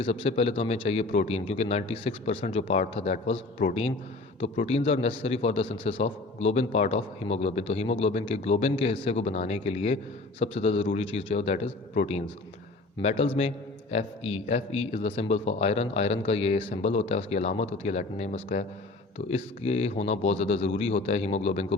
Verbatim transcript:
सबसे पहले तो हमें चाहिए प्रोटीन, क्योंकि छियानवे परसेंट जो पार्ट था दैट वाज प्रोटीन। तो proteins are necessary for the synthesis of globin part of haemoglobin. तो हीमोग्लोबिन के ग्लोबिन के हिस्से को बनाने के लिए सबसे ज़्यादा ज़रूरी चीज़ जो है दैट इज़ प्रोटीन्स। मेटल्स में F E F E is the symbol for iron. Iron का ये सिंबल होता है, उसकी अलामत होती है, लैटिन नेम उसका है। तो इसके होना बहुत ज़्यादा ज़रूरी होता है हीमोग्लोबिन को